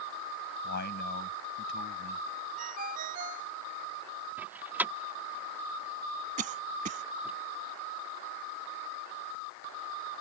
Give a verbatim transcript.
I know, he told me.